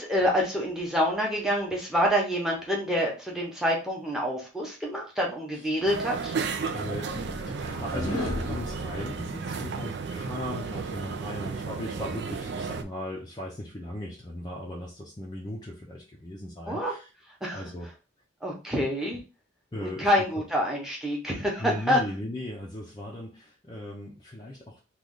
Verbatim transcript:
äh, als du in die Sauna gegangen bist, war da jemand drin, der zu dem Zeitpunkt einen Aufguss gemacht hat und gewedelt hat? Also, ich war wirklich, ich sag mal, ich weiß nicht, wie lange ich drin war, aber lass das eine Minute vielleicht gewesen sein. Oh. Also, okay, äh, kein guter Einstieg. nee, nee, nee, also es war dann ähm, vielleicht auch